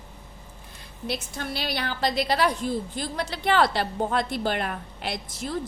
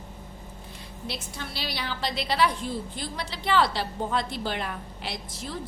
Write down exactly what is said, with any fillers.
Next हमने यहाँ पर देखा था ह्यूग। ह्यूग मतलब क्या होता है, बहुत ही बड़ा, एच यू